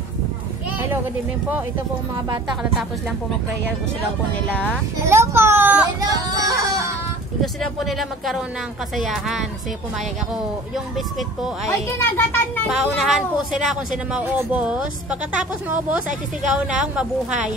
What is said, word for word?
Hello, good evening po. Ito po mga bata, katatapos lang po mag-prayer. Gusto lang po nila. Hello po! Hello po! Gusto lang po nila magkaroon ng kasayahan. Kasi pumayag ako. Yung biscuit po ay paunahan po sila kung sino maubos. Pagkatapos maubos ay sisigaw ng mabuhay.